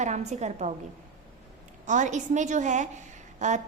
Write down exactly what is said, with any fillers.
आराम से कर पाओगे। और इसमें जो है